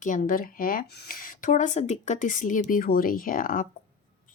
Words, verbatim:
के अंदर है। थोड़ा सा दिक्कत इसलिए भी हो रही है, आप